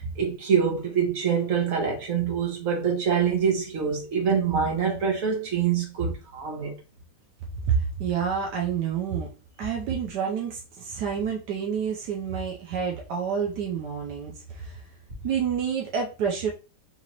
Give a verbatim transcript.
equipped with gentle collection tools, but the challenge is huge. Even minor pressure change could harm it. Yeah, I know. I have been running s- simultaneous in my head all the mornings. We need a pressure